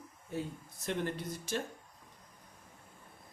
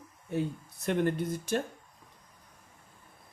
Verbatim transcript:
এই সেভেনের ডিজিটটা